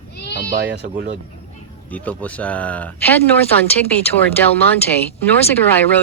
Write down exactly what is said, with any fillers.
ang bayan sa Gulod. Dito po sa... Head north on Tigby toward uh, Del Monte, Norzagaray Road.